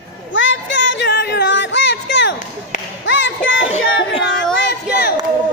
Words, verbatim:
Let's go, Juggernaut! Let's go! Let's go, Juggernaut!